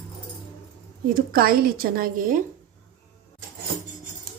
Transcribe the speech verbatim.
ಇದು ಕಾಯಿಲಿ ಚೆನ್ನಾಗಿ.